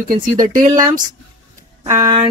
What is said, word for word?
You can see the tail lamps, and